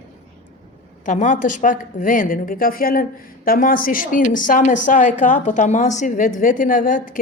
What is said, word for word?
Ta matë është pak vendi, nuk e ka fjalën ta masi shtëpinë sa me sa e ka, po ta masi vetë vetin e vet.